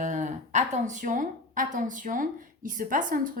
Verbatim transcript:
Euh, attention, attention, il se passe un truc.